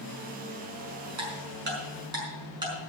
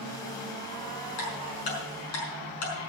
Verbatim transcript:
(no speech)